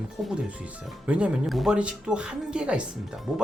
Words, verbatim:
호구될 수 있어요. 왜냐면요, 모발 이식도 한계가 있습니다. 모발